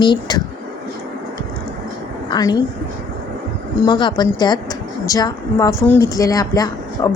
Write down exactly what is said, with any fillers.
मीठ आणि मग आपण त्यात ज्या वाफवून घेतलेल्या आपल्या